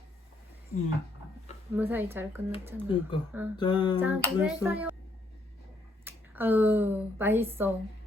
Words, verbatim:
응. 무사히 잘 끝났잖아. 그러니까. 어. 짠. 짠, 고생했어요. 아우, 맛있어.